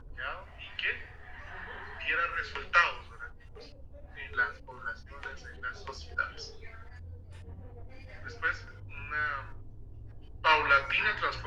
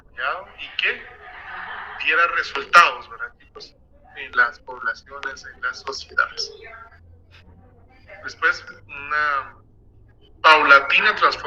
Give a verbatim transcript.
¿ya? Y que diera resultados, ¿verdad, chicos? En las poblaciones, en las sociedades. Después, una paulatina transformación